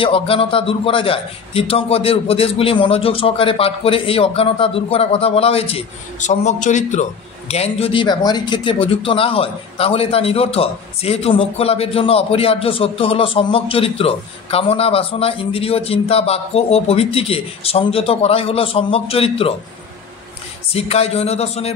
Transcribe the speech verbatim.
অজ্ঞানতা দূর করা যায়। তীর্থঙ্করদের উপদেশগুলি মনোযোগ সহকারে পাঠ করে এই অজ্ঞানতা দূর করার কথা বলা হয়েছে। সম্যক চরিত্র জ্ঞান যদি ব্যবহারিক ক্ষেত্রে প্রযুক্ত না হয় তাহলে তা নিরর্থক। সেহেতু মোক্ষ লাভের জন্য অপরিহার্য সত্য হলো সম্যক চরিত্র। কামনা, বাসনা, ইন্দ্রিয়, চিন্তা, বাক্য ও প্রবৃত্তিকে সংযত করাই হলো সম্যক চরিত্র। শিক্ষায় জৈন দর্শনের